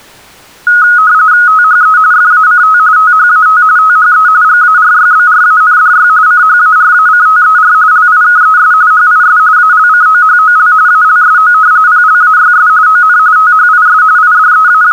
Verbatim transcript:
(no speech)